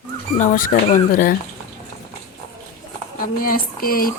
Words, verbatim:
নমস্কার বন্ধুরা, আমি আজকে এই